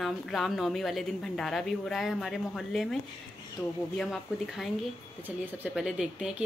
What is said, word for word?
राम रामनवमी वाले दिन भंडारा भी हो रहा है हमारे मोहल्ले में, तो वो भी हम आपको दिखाएंगे। तो चलिए सबसे पहले देखते हैं कि